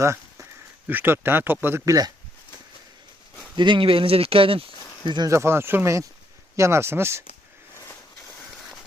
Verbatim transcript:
üç dört tane topladık bile. Dediğim gibi elinize dikkat edin. Yüzünüze falan sürmeyin. Yanarsınız.